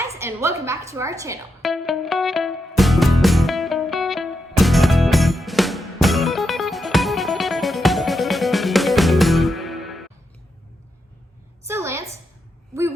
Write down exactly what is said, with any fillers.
guys, and welcome back to our channel. So Lance, we